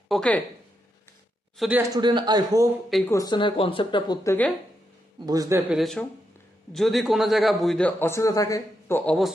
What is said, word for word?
Okay, so dear student, I hope এই কোশ্চেনের কনসেপ্টটা প্রত্যেকে বুঝতে পেরেছো। যদি কোনো জায়গা বুঝতে অসুবিধা থাকে তো অবশ্যই